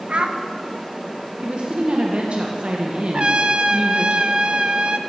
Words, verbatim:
He was sitting on a bench outside an inn when he heard